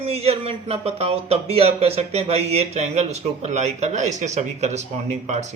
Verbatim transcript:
measurement ना पता हो तब भी आप कह सकते हैं भाई ये ट्रायंगल उसके ऊपर लाई कर रहा है, इसके सभी करस्पॉन्डिंग पार्ट्स